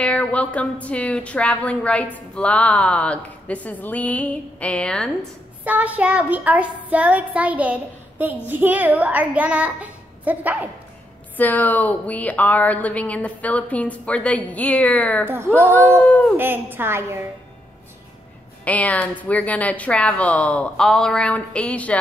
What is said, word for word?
There, welcome to Traveling Rights Vlog. This is Lee and Sasha. We are so excited that you are gonna subscribe. So we are living in the Philippines for the year. The whole Woo! entire. And we're gonna travel all around Asia.